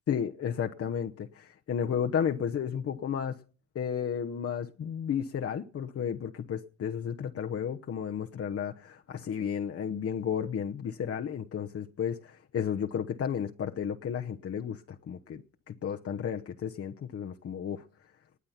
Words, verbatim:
Sí, exactamente. En el juego también pues es un poco más, eh, más visceral porque, porque pues de eso se trata el juego, como de mostrarla así bien, eh, bien gore, bien visceral. Entonces pues eso yo creo que también es parte de lo que a la gente le gusta, como que, que todo es tan real que se siente. Entonces uno es como, uff.